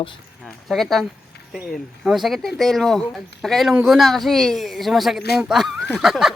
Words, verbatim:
Sakit ang tiil. Oh, sakit yung tiil mo. Nakailunggo na kasi sumasakit na yung paa.